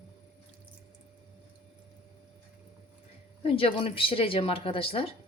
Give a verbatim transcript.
Önce bunu pişireceğim arkadaşlar.